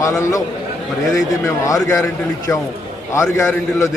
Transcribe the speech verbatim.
పాలనలో మరి ఏదైతే మేము ఆరు గ్యారెంటీలు ఇచ్చామో ఆరు గ్యారెంటీల్లో